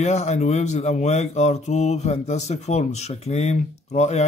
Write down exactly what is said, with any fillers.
and waves الأمواج are two fantastic forms. شكلين رائعين.